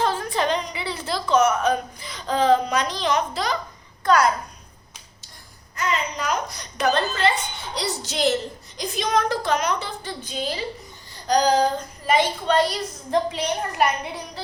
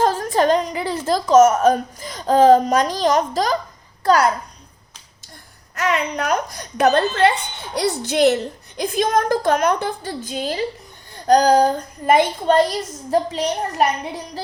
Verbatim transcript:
one thousand seven hundred is the uh, uh, money of the car. And now double press is jail. If you want to come out of the jail, uh, likewise the plane has landed in the